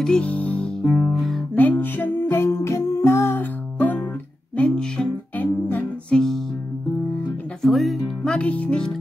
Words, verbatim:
dich. Menschen denken nach und Menschen ändern sich. In der Früh mag ich nicht